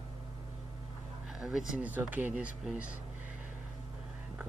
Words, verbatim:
Everything is okay this place.